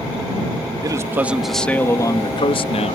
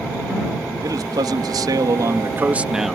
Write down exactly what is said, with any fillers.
It is pleasant to sail along the coast now.